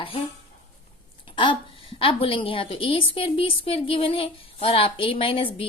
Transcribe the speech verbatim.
है। अब आप बोलेंगे यहाँ तो ए स्क्वायर बी स्क्वायर गिवन है और आप ए माइनस बी